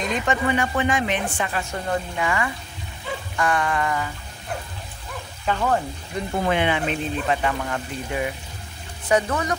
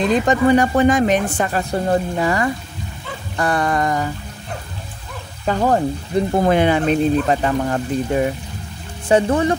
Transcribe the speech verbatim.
Ilipat muna po namin sa kasunod na uh, kahon. Doon po muna namin ilipat ang mga breeder. Sa dulo